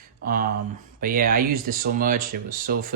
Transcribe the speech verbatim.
Um, but yeah, I used it so much. It was so